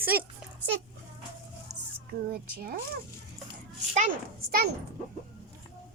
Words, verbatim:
Sit. Sit. Good job. Stand. Stand.